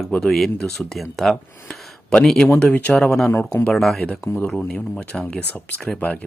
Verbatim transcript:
ಆಗ್ಬೋದು ಏನಿದು ಸುದ್ದಿ ಅಂತ. ಬನ್ನಿ ಈ ಒಂದು ವಿಚಾರವನ್ನು ನೋಡ್ಕೊಂಬರೋಣ. ಇದಕ್ಕೂ ಮೊದಲು ನೀವು ನಮ್ಮ ಚಾನಲ್ಗೆ ಸಬ್ಸ್ಕ್ರೈಬ್ ಆಗಿ